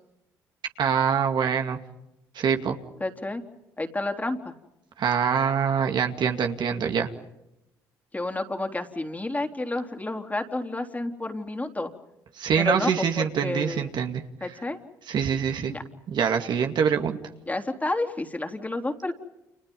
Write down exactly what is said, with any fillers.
Ah, bueno. Sí, pues. ¿Cachai? Ahí está la trampa. Ah, ya entiendo, entiendo, ya. Que uno como que asimila que los, los gatos lo hacen por minuto, Sí, pero no, no, sí, pues sí, sí, entendí, sí, porque, entendí. ¿cachai? Sí, sí, sí, sí. Ya, Ya, la siguiente pregunta. ya esa estaba difícil, así que los dos